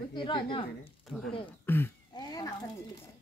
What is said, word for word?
Kira nya. Eh nak